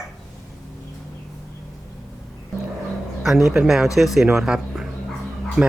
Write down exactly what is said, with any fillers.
อันนี้เป็นแมวชื่อสีโนดครับแม